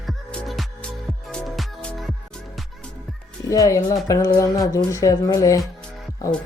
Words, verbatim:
ಈಗ ಎಲ್ಲ ಪೆನಲ್ಗಳನ್ನ ಜೋಡಿಸಿ ಆದಮೇಲೆ ಅವು